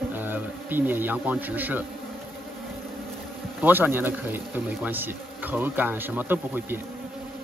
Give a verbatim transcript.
呃，避免阳光直射，多少年都可以都没关系，口感什么都不会变。